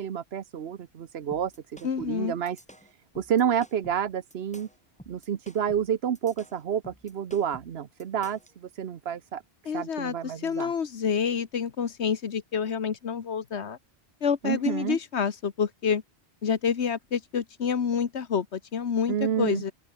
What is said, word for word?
uma peça ou outra que você gosta, que seja uhum. coringa, mas você não é apegada assim, no sentido, ah, eu usei tão pouco essa roupa aqui, vou doar. Não, você dá, se você não vai, sabe, sabe que não vai Exato. mais Se eu usar. não usei e tenho consciência de que eu realmente não vou usar, eu pego e me Uhum. desfaço, porque já teve épocas que eu tinha muita roupa, tinha muita Hum, coisa.